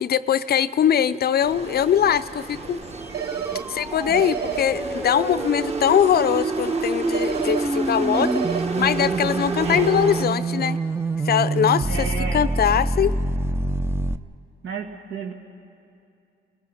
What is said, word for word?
e depois quer ir comer. Então eu, eu me lasco, eu fico sem poder ir, porque dá um movimento tão horroroso quando tem muita gente assim com a moto, mas é porque elas vão cantar em Belo Horizonte, né? Se ela, nossa, se cantassem... Mas...